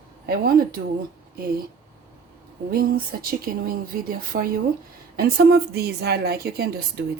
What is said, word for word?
I want to do a wings, a chicken wing video for you, and some of these are like you can just do it